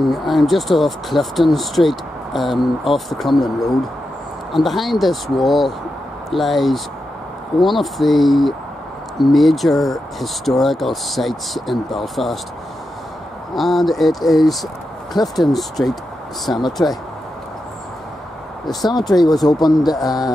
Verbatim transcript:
I'm just off Clifton Street, um, off the Crumlin Road, and behind this wall lies one of the major historical sites in Belfast, and it is Clifton Street Cemetery. The cemetery was opened uh,